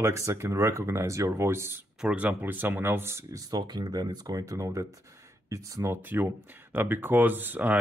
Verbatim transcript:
Alexa can recognize your voice. For example, if someone else is talking, then it's going to know that it's not you. Now, because I